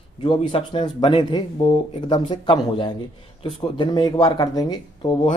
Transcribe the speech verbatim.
जो अभी सब्सटेंस बने थे वो एकदम से कम हो जाएंगे। तो इसको दिन में एक बार कर देंगे तो वो है